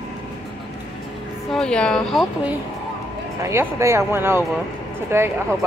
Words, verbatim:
So yeah, hopefully, now yesterday I went over. Today I hope I